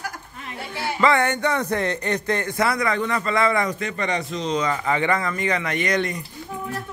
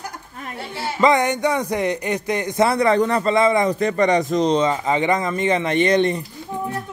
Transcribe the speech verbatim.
Vaya, entonces, este, Sandra, ¿algunas palabras a usted para su a, a gran amiga Nayeli?